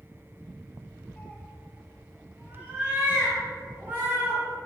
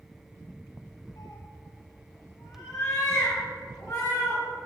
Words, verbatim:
(no speech)